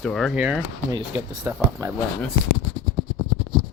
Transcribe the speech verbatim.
Store here. Let me just get the stuff off my lens.